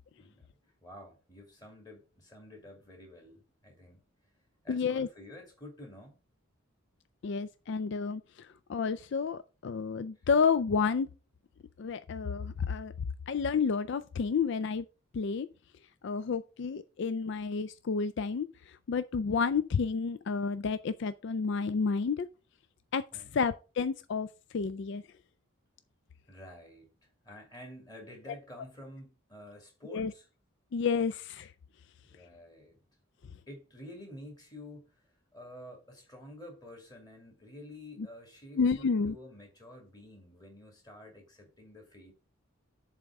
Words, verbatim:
Wow, you've summed it summed it up very well. I think that's Yes, good for you. It's good to know. yes, and uh, also uh, the one where, uh, uh, I learned lot of thing when I play uh, hockey in my school time. But one thing uh, that affect on my mind, Hmm. acceptance of failure. Right. Uh, and uh, did that come from uh, Yes, sports? yes, Right. It really makes you uh, a stronger person and really uh, shapes you Hmm. into a mature being when you start accepting the fate.